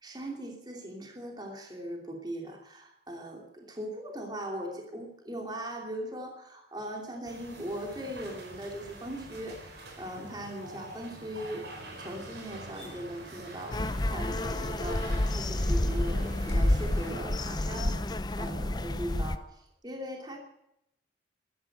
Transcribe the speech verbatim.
山地自行车倒是不必了，呃，徒步的话，我记我有啊，比如说，呃，像在英国最有名的就是风区，呃，它你像风区从字面上你就能听得到，它的小路标，它就是一个比较适合爬山，呃的地方，因为它